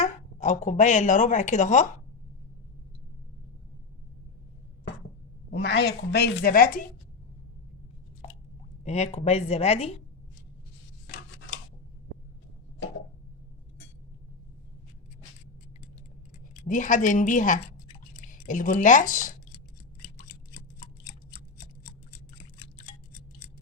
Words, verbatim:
او كوبايه الا ربع كده اهو. ومعايا كوبايه زبادي اهي، كوبايه زبادي. دي هدهن بيها الجلاش.